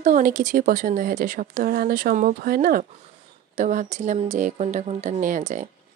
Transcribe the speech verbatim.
তো অনেক কিছুই পছন্দ হয়ে যায়, সব তো আর আনা সম্ভব হয় না। তো ভাবছিলাম যে কোনটা কোনটা নেওয়া যায়।